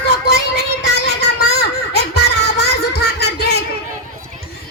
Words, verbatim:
को कोई नहीं टालेगा माँ, एक बार आवाज उठाकर देख।